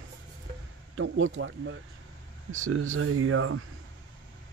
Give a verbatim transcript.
Don't look like much. This is a uh,